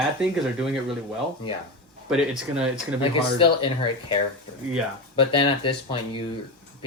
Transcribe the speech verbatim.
bad thing because they're doing it really well. Yeah. But it, it's gonna it's gonna be like hard. It's still in her character. Yeah. But then at this point, you